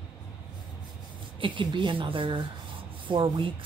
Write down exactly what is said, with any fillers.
it could be another four weeks